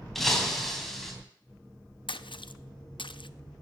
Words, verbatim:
(no speech)